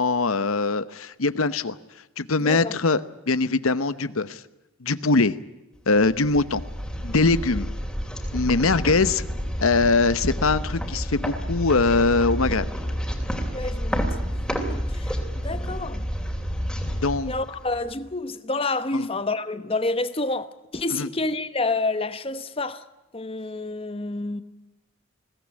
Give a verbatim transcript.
euh, il y a plein de choix. Tu peux mettre, bien évidemment, du bœuf, du poulet, euh, du mouton, des légumes. Mais merguez, euh, c'est pas un truc qui se fait beaucoup euh, au Maghreb. D'accord. Donc, et alors, euh, du coup, dans la rue, enfin dans la rue, dans les restaurants, qu'est-ce, mhm. quelle est la, la chose phare qu'on